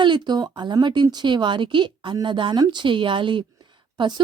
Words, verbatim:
ఆకలితో అలమటించే వారికి అన్నదానం చేయాలి. పశు